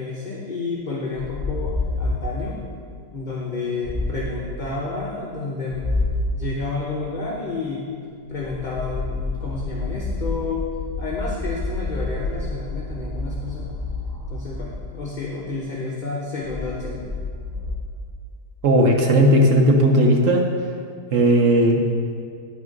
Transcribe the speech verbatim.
ese y volvería un poco antaño, donde preguntaba, donde llegaba a algún lugar y preguntaba mm, cómo se llaman esto. Además que esto me ayudaría a relacionarme también con las personas. Entonces, bueno, o sí, utilizaría esta segunda opción. Oh, excelente, excelente punto de vista. Eh,